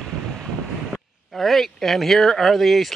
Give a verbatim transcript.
All right, and here are the